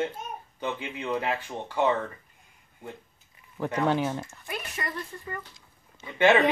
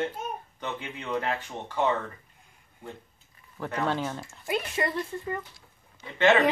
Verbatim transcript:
it, they'll give you an actual card with with balance. The money on it. Are you sure this is real? It better yeah. be.